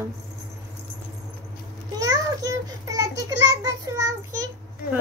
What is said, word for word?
No, you let the glass